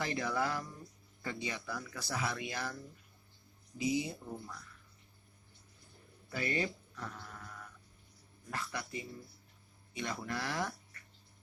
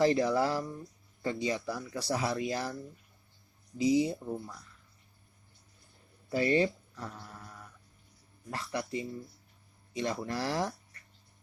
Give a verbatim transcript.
dalam kegiatan keseharian di rumah. Taib, nah katim ilahuna.